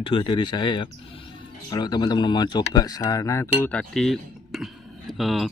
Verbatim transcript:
Dua dari saya ya. Kalau teman-teman mau coba sana tuh tadi eh,